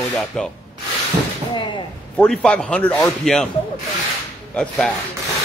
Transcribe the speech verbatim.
with that though. forty-five hundred R P M. That's fast.